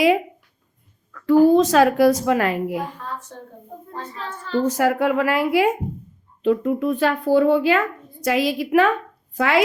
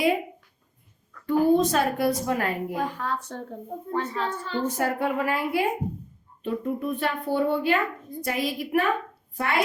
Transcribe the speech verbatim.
to circles बनाएंगे, half circle, to circle बनाएंगे तो टू टू सा फोर हो गया, चाहिए कितना फाइव